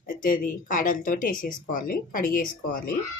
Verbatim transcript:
అయితే అది కాడలతో వేసేసుకోవాలి, కడిగేసుకోవాలి.